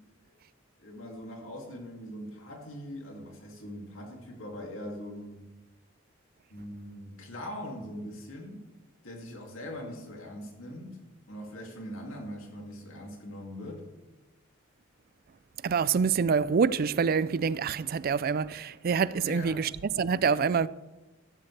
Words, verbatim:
immer so nach außen hin irgendwie so ein Party, also was heißt so ein Partytyp, aber eher so ein, ein Clown so ein bisschen, der sich auch selber nicht so ernst nimmt und auch vielleicht von den anderen manchmal nicht so ernst genommen wird. Aber auch so ein bisschen neurotisch, weil er irgendwie denkt, ach, jetzt hat er auf einmal, er hat, ist irgendwie Ja, gestresst, dann hat er auf einmal